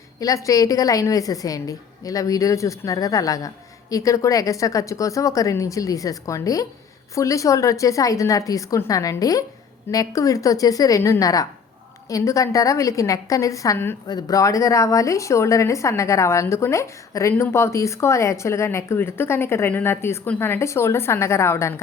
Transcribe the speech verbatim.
ఇలా స్ట్రైట్గా లైన్ వేసేసేయండి. ఇలా వీడియోలో చూస్తున్నారు కదా అలాగా. ఇక్కడ కూడా ఎక్స్ట్రా ఖర్చు కోసం ఒక రెండు ఇంచులు తీసేసుకోండి. ఫుల్ షోల్డర్ వచ్చేసి ఐదున్నర తీసుకుంటున్నానండి. నెక్ విడ్త్ వచ్చేసి రెండున్నర. ఎందుకంటారా, వీళ్ళకి నెక్ అనేది సన్ బ్రాడ్గా రావాలి, షోల్డర్ అనేది సన్నగా రావాలి. అందుకనే రెండు పావు తీసుకోవాలి యాక్చువల్గా నెక్ విడ్త్, కానీ ఇక్కడ రెండున్నర తీసుకుంటున్నానంటే షోల్డర్ సన్నగా రావడానికి.